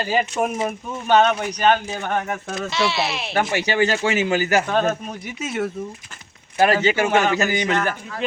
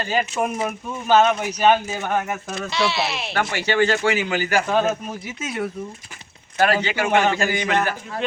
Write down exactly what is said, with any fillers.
rate કોણ મળતું મારા પૈસા દે મારા સરસ તો પાડી પૈસા પૈસા કોઈ નહીં મળી જા સરસ હું જીતી ગયો છું તારા જે કરું પૈસા નહીં મળી જા